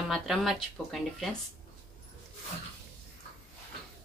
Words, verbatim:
మాత్రం మర్చిపోకండి ఫ్రెండ్స్.